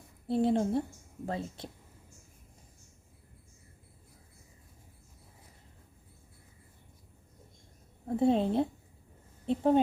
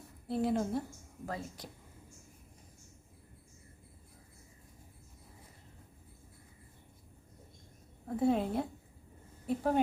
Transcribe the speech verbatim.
ഇങ്ങനെ ഒന്ന് വലിക്കും. അത് കഴിഞ്ഞ് ഇപ്പോൾ